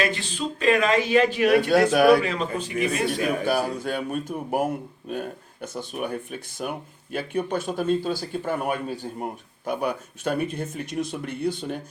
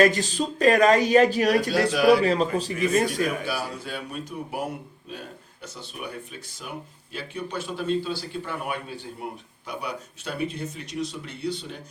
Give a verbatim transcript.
É de superar e ir adiante é verdade, desse problema, conseguir vencer. Carlos, é muito bom, né, essa sua reflexão. E aqui o pastor também trouxe aqui para nós, meus irmãos. Estava justamente refletindo sobre isso, né?